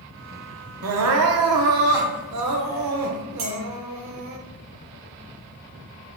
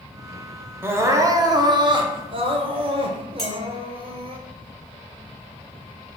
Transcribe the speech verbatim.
(no speech)